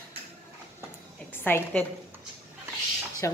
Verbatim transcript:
Excited siyang